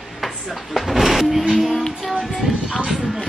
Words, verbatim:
Except for